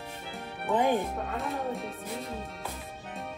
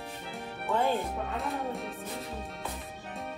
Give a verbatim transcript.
Wait, but I don't know what this means.